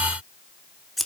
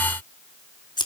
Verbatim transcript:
(no speech)